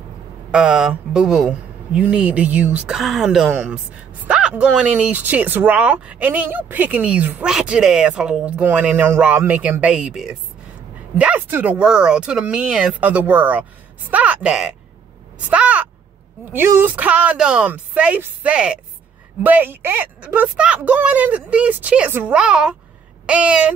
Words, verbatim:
uh, boo-boo, you need to use condoms. Stop going in these chicks raw, and then you picking these ratchet assholes going in them raw making babies. That's to the world, to the men of the world. Stop that. Stop. Use condoms. Safe sex. But, it, but stop going into these chicks raw and